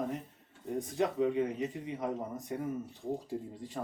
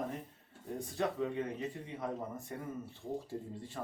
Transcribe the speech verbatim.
Yani e, sıcak bölgeden getirdiğin hayvanın senin soğuk dediğimiz iç